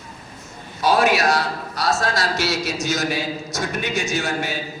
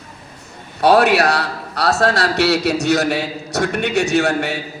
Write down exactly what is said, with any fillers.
और यहाँ आशा नाम के एक एनजीओ ने छुटनी के जीवन में